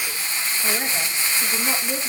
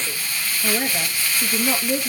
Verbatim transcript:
However, he did not live